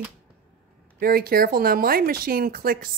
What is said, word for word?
Very careful. Now my machine clicks